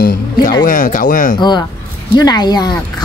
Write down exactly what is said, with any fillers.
cậu ha, cậu ha. Ừ. Dưới này